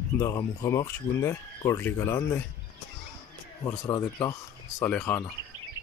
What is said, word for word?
دغه مخامخ چې ګوند دی کوټلی کلان دی ورسره د پلا صالح خانه